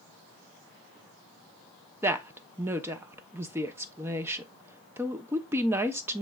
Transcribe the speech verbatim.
That, no doubt, was the explanation, though it would be nice to